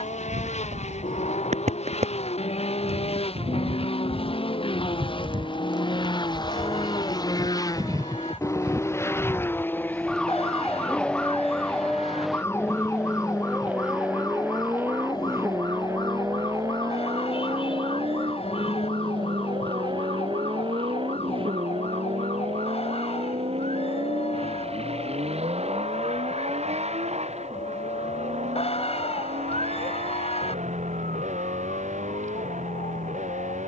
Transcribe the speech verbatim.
(no speech)